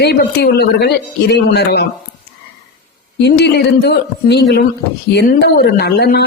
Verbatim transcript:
இறைபக்தி உள்ளவர்கள் இதை உணரலாம். இன்றிலிருந்து நீங்களும் எந்த ஒரு நல்ல நாள்